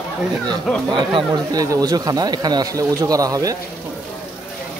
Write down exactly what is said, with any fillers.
মক্কা মসজিদের যে ওযুখানা, এখানে আসলে ওযু করা হবে।